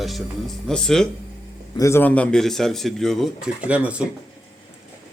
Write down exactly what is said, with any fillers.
Nasıl? Ne zamandan beri servis ediliyor bu? Tepkiler nasıl?